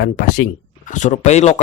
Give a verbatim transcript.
dan passing. Survei lokasi